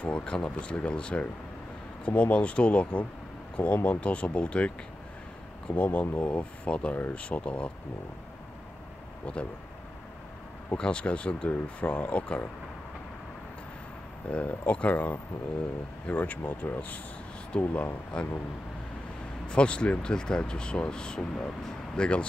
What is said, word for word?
få cannabis legalisering. Kom om man stå lokom, kom om man ta så politik, kom om man och få där sådant vatten och whatever. Och kanske inte från Okara. Eh, Okara eh, hur inte motor att stola en folksligen tilltag så som att legalisering